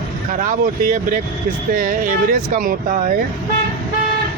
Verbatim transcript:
ख़राब होती है, ब्रेक पिसते हैं, एवरेज कम होता है।